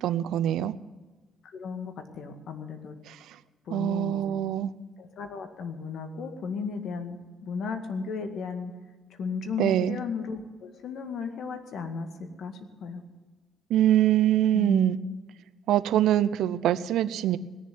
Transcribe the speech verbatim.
거네요. 그런 것 같아요. 아무래도 본인이 이제 어. 살아왔던 문화고 본인에 대한 문화, 종교에 대한 존중의 네. 표현으로 그 수능을 해 왔지 않았을까 싶어요. 음. 아 저는 그 말씀해 주신